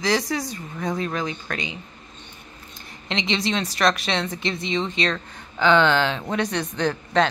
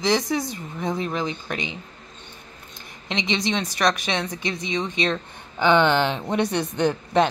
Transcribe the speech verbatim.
This is really, really pretty. And it gives you instructions. It gives you here, uh, what is this? The, that